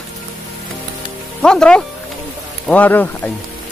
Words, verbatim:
Kontrol. Waduh,